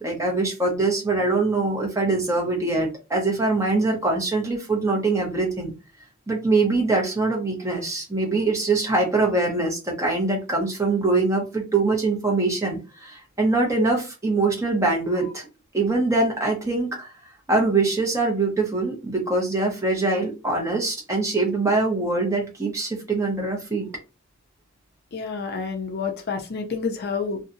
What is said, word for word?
Like, I wish for this, but I don't know if I deserve it yet. As if our minds are constantly footnoting everything. But maybe that's not a weakness. Maybe it's just hyper awareness, the kind that comes from growing up with too much information and not enough emotional bandwidth. Even then, I think our wishes are beautiful because they are fragile, honest, and shaped by a world that keeps shifting under our feet. Yeah, and what's fascinating is how